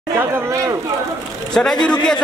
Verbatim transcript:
क्या कर रहे हो? सना जी रुकिए।